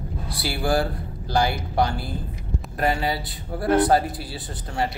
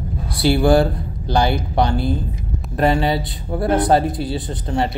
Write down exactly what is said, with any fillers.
sewer, light, पानी, drainage वगैरह सारी चीज़ें सिस्टमेटिक